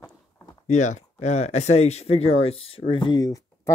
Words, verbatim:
yeah, uh, S H Figure Arts review.